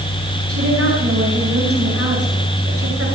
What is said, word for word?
She did not feel what he moved in reality, but took the